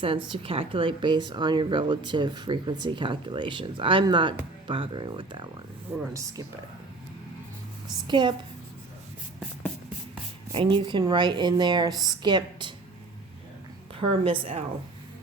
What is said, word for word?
sense to calculate based on your relative frequency calculations. I'm not bothering with that one. We're going to skip it. Skip. And you can write in there skipped per Miss L.